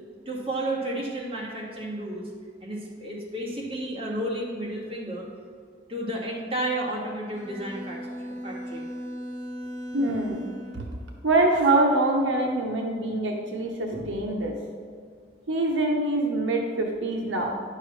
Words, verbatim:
to follow traditional manufacturing rules, and it's, it's basically a rolling middle finger to the entire automotive design fact- factory. Well, how long can a human being actually sustain this? He's in his mid fifties now.